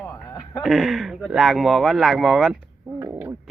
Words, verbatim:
ล้างหมอก่อนล้างหมอก่อน